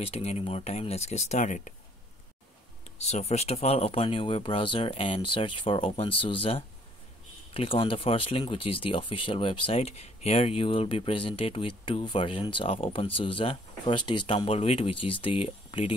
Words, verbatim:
wasting any more time, let's get started. So first of all, open your web browser and search for OpenSUSE. Click on the first link, which is the official website. Here you will be presented with two versions of OpenSUSE. First is Tumbleweed, which is the bleeding